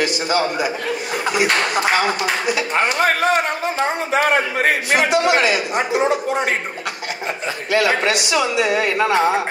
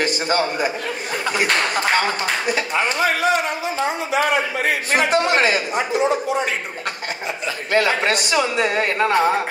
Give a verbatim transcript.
அதெல்லாம் இல்லாதனாலதான் நாங்களும் தேவராஜ் மாதிரி சுத்தமா கிடையாது ஆட்களோட போராடிட்டு இருக்கோம். இல்ல இல்ல பிரஸ் வந்து என்னன்னா